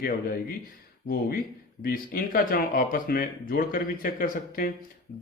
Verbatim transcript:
हो जाएगी, वो होगी बीस। इनका चाहो आपस में जोड़कर भी चेक कर सकते हैं।